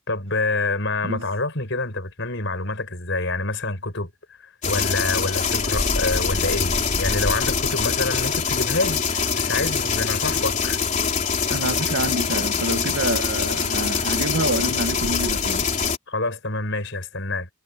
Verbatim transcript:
طب آه، ما ما بس تعرفني كده، انت بتنمي معلوماتك ازاي؟ يعني مثلا كتب، ولا ولا بتقرأ، آه، ولا ايه؟ يعني لو عندك كتب مثلا ممكن تجيبها لي، تساعدني، ده انا صاحبك. انا على فكرة عندي فعلا، فلو كده ه- هجيبها وارن عليكم ننزل نتقابل. خلاص تمام ماشي، هستناك.